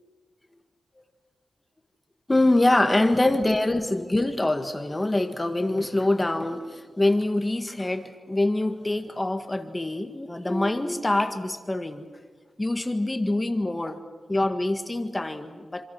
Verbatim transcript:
Mm, yeah, and then there is guilt also, you know, like uh, when you slow down, when you reset, when you take off a day, uh, the mind starts whispering, you should be doing more, you're wasting time. But